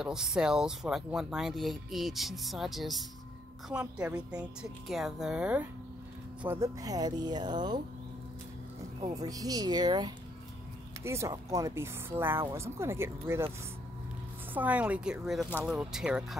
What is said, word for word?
little cells for like one ninety-eight each, and so I just clumped everything together for the patio. And over here, these are going to be flowers. I'm going to get rid of, finally get rid of my little terracotta